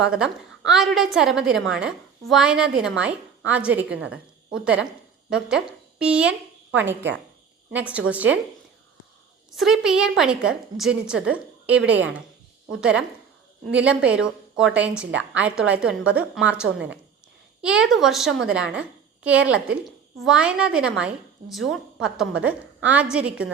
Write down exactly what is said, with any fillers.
സ്വാഗതം. ആരുടെ ചരമദിനമാണ് വായനാ ദിനമായി ആചരിക്കുന്നത്? ഉത്തരം doctor P N Panicker. Next question. Shri P N Panicker ജനിച്ചത് എവിടെയാണ്? ഉത്തരം നിലമ്പേരൂർ, കോട്ടയം ജില്ല, ആയിരത്തി തൊള്ളായിരത്തി ഒൻപത് മാർച്ച് ഒന്നിന്. ഏതു വർഷം മുതലാണ് കേരളത്തിൽ വായനാ ദിനമായി ജൂൺ പത്തൊമ്പത് ആചരിക്കുന്നത്?